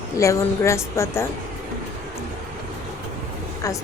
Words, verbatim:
lemon গ্রাস পাতা,